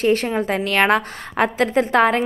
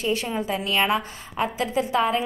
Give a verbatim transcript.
വിശേഷങ്ങൾ തന്നെയാണ്. അത്തരത്തിൽ താരങ്ങൾ